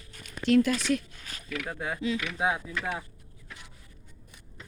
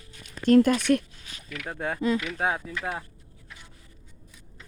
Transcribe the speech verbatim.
Cinta sih. Cinta dah. Hmm. Cinta, cinta.